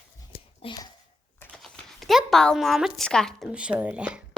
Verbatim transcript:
Bir de parmağımı çıkarttım şöyle.